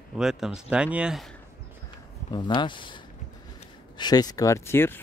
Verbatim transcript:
В этом здании у нас шесть квартир